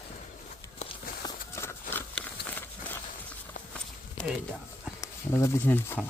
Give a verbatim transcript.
এই যা দিচ্ছেন। হ্যাঁ